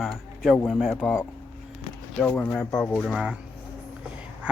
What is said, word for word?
ပြုတ်ဝင်မဲ့အပေါက်ပြုတ်ဝင်မဲ့အပေါက်ကိုဒီမှာ